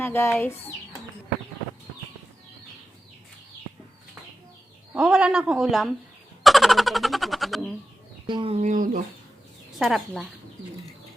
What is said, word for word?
na guys. Oh, wala na akong ulam. Hmm. Sarap na.